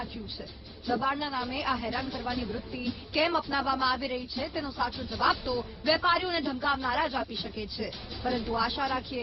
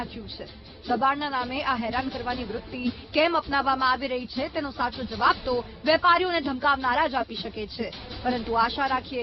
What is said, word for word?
દબાણના નામે આ હેરાન કરવાની વૃત્તિ કેમ અપનાવવામાં આવી રહી છે તેનો સાચો જવાબ તો વેપારીઓને ધમકાવનારા જ આપી શકે છે, પરંતુ આશા રાખીએ